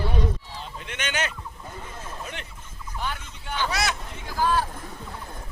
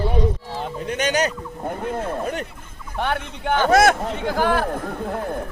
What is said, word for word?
Ini, ini, ini. Ini. Sar, Dika. Dika, Sar.